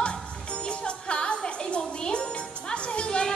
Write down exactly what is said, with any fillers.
Ich habe Ego nehmen, was